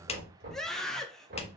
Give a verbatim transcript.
Ah!